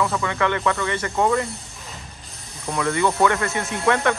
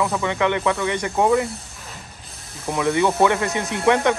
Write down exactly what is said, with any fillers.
Vamos a poner cable de cuatro gauge de cobre. Y como les digo, Ford F ciento cincuenta.